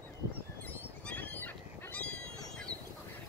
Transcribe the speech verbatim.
(no speech)